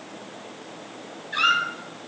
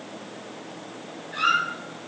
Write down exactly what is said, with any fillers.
(no speech)